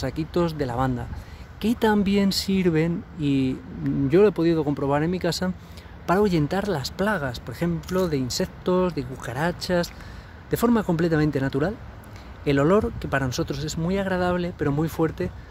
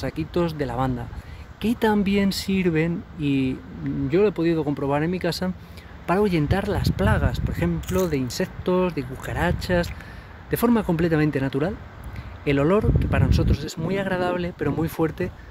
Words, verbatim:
saquitos de lavanda, que también sirven, y yo lo he podido comprobar en mi casa, para ahuyentar las plagas, por ejemplo, de insectos, de cucarachas, de forma completamente natural. El olor, que para nosotros es muy agradable, pero muy fuerte,